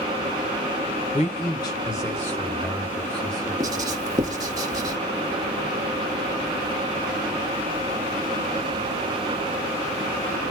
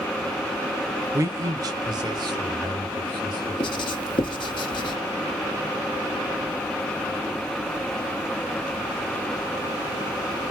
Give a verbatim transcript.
We each possess a narrative system.